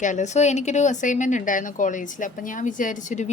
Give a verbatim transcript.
ല്ലോ. സോ എനിക്കൊരു അസൈൻമെൻറ്റ് ഉണ്ടായിരുന്നു കോളേജിൽ. അപ്പം ഞാൻ വിചാരിച്ചൊരു